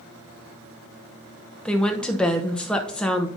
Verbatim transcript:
They went to bed and slept soundly.